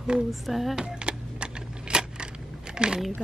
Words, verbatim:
cool is that? There you go.